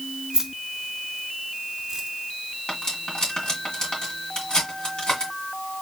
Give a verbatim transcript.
(no speech)